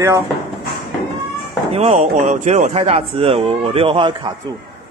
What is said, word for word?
因为我我觉得我太大只了，我我溜的话会卡住。